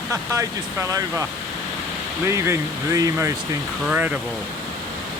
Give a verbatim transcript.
I just fell over, leaving the most incredible